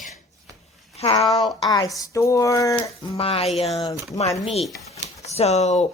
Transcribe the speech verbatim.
how I store my um, my meat. So